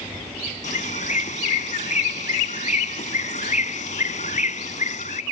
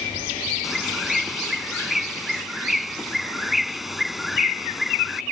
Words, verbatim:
(no speech)